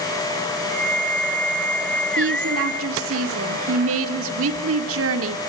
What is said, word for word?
Season after season, he made his weekly journey